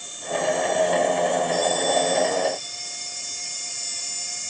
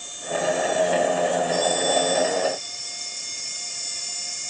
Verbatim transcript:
(no speech)